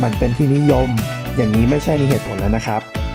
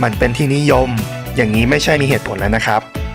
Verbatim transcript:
มันเป็นที่นิยมอย่างนี้ไม่ใช่มีเหตุผลแล้วนะครับ